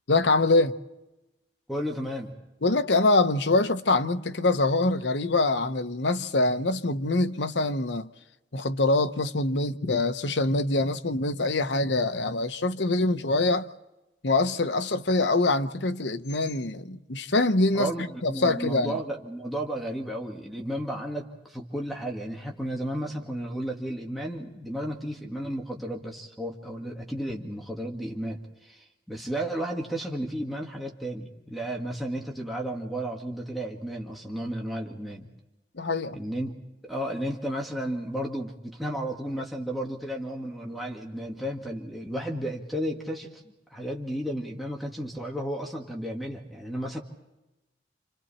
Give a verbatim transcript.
ازيك عامل ايه؟ كله تمام. بقول لك انا من شويه شفت على النت كده ظواهر غريبه عن الناس ناس مدمنه مثلا مخدرات، ناس مدمنه سوشيال ميديا، ناس مدمنه اي حاجه. يعني شفت فيديو من شويه مؤثر اثر فيا قوي عن فكره الادمان. مش فاهم ليه الناس اه تعمل نفسها كده الموضوع يعني. غ- الموضوع بقى غريب قوي. الادمان بقى عندك في كل حاجه. يعني احنا كنا زمان مثلا كنا نقول لك ايه الادمان، دماغنا بتيجي في ادمان المخدرات بس. هو أو اكيد المخدرات دي ادمان. بس بقى الواحد اكتشف ان في ادمان حاجات تاني. لا مثلا ان انت تبقى قاعد على الموبايل على طول، ده طلع ادمان اصلا، نوع من انواع الادمان. دي حقيقه. ان انت اه ان انت مثلا برضو بتنام على طول مثلا، ده برضو طلع نوع من انواع الادمان. فاهم؟ فالواحد بقى ابتدى يكتشف حاجات جديده من الادمان ما كانش مستوعبها، هو اصلا كان بيعملها. يعني انا مثلا